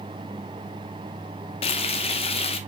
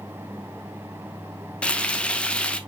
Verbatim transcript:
(no speech)